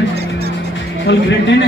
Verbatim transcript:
All great.